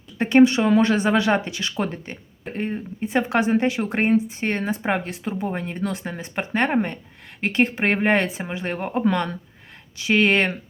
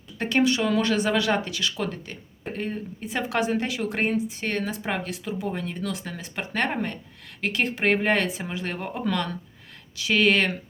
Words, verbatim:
таким, що може заважати чи шкодити. І це вказує на те, що українці насправді стурбовані відносинами з партнерами, в яких проявляється, можливо, обман, чи